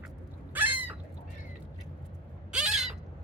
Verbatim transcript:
(no speech)